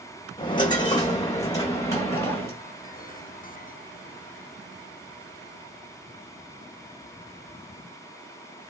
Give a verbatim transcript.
(no speech)